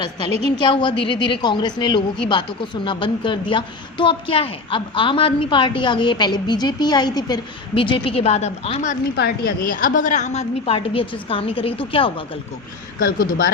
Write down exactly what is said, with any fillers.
था, लेकिन क्या हुआ, धीरे धीरे कांग्रेस ने लोगों की बातों को सुनना बंद कर दिया। तो अब क्या है, अब आम आदमी पार्टी आ गई है। पहले बीजेपी आई थी, फिर बीजेपी के बाद अब आम आदमी पार्टी आ गई है। अब अगर आम आदमी पार्टी भी अच्छे से काम नहीं करेगी तो क्या होगा, कल को कल को दोबारा